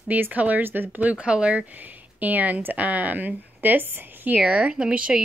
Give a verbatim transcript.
these colors, the blue color, and um, this here. Let me show you